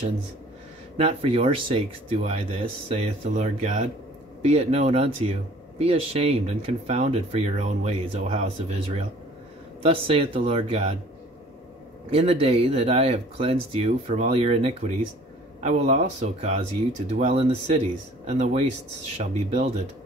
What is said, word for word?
Not for your sakes do I this, saith the Lord God. Be it known unto you. Be ashamed and confounded for your own ways, O house of Israel. Thus saith the Lord God, in the day that I have cleansed you from all your iniquities, I will also cause you to dwell in the cities, and the wastes shall be builded.